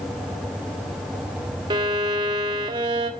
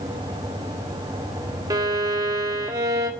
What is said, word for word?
(no speech)